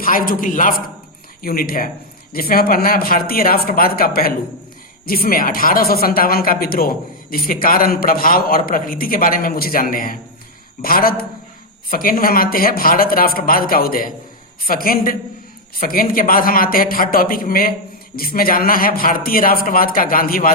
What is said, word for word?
Five जो कि last unit है, जिसमें हमें पढ़ना है भारतीय राष्ट्रवाद का पहलू, जिसमें अठारह सौ संतावन का विद्रोह, जिसके कारण, प्रभाव और प्रकृति के बारे में मुझे जानने हैं। भारत सेकेंड में हम आते हैं भारत राष्ट्रवाद का उदय। सेकेंड सेकेंड के बाद हम आते हैं थर्ड टॉपिक में, जिसमें जानना है भारतीय राष्ट्रवाद का गांधीवाद